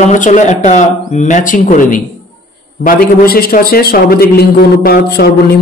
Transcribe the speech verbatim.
আমরা চলো একটা ম্যাচিং করে নিই। বাদিকে বৈশিষ্ট্য আছে সর্বাধিক লিঙ্গ অনুপাত, সর্বনিম্ন